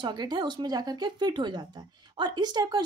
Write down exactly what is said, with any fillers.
Socket है उसमें जाकर के फिट हो जाता है। और इस टाइप का